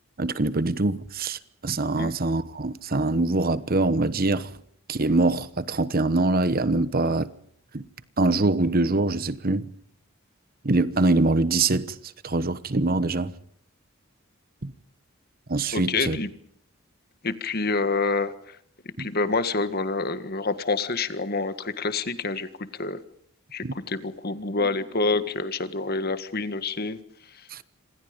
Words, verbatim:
Ah, tu connais pas du tout? C'est un, c'est un, c'est un nouveau rappeur, on va dire, qui est mort à trente et un ans, là, il y a même pas un jour ou deux jours, je sais plus. Il est... Ah non, il est mort le dix-sept, ça fait trois jours qu'il est mort déjà. Ok, et Ensuite, euh, puis, et puis, euh, et puis bah, moi, c'est vrai que dans le, le rap français, je suis vraiment euh, très classique, hein. J'écoute, euh, j'écoutais beaucoup Booba à l'époque, euh, j'adorais La Fouine aussi.